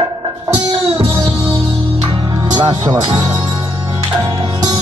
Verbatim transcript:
Lasciala.